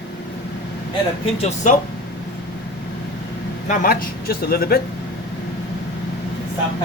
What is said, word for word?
and a pinch of salt. Not much, just a little bit. Some